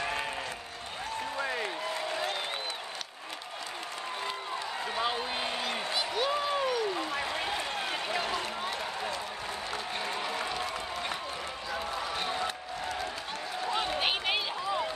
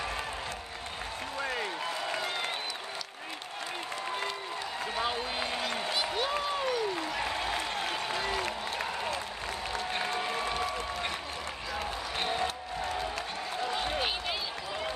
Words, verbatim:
Two ways. Jabawi. Woo!